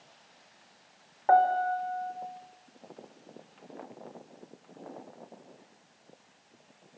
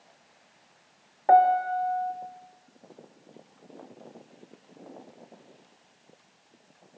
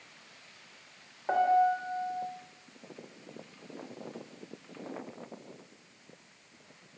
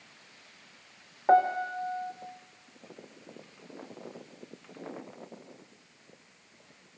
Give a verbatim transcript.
(no speech)